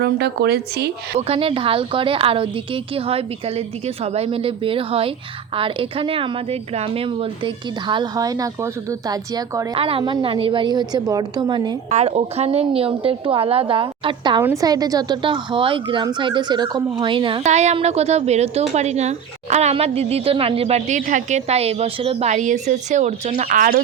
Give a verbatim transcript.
গরমটা করেছি ওখানে ঢাল করে আর ওদিকে কি হয় বিকালের দিকে সবাই মিলে বের হয়। আর এখানে আমাদের গ্রামে বলতে কি ঢাল হয় না কো, শুধু তাজিয়া করে। আর আমার নানির বাড়ি হচ্ছে বর্ধমানে, আর ওখানের নিয়মটা একটু আলাদা। আর টাউন সাইডে যতটা হয় গ্রাম সাইডে সেরকম হয় না, তাই আমরা কোথাও বেরোতেও পারি না। আর আমার দিদি তো নানির বাড়িতেই থাকে, তাই এবছরে বাড়ি এসেছে, ওর জন্য আরও